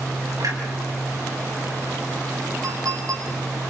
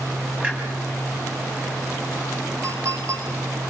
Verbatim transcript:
(no speech)